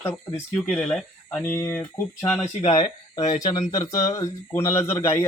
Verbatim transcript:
Rescue केलेला आहे आणि खूप छान अशी गाय. याच्यानंतरचं कोणाला जर गाई